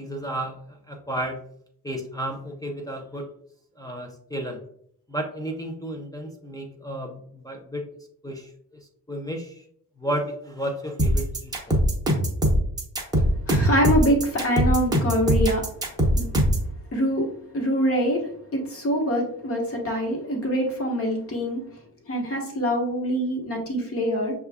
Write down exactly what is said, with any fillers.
Pieces are acquired taste. I'm okay with a good uh, stale, but anything too intense make a bi- bit squish, squeamish. What what's your favorite cheese food? I'm a big fan of Gauria Ru- Rurair. It's so ver- versatile, great for melting, and has lovely nutty flavor.